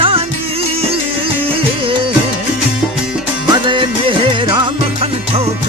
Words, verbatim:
(no speech)